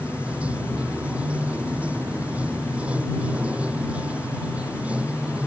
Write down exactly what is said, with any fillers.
(no speech)